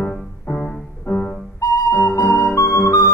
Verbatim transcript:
(no speech)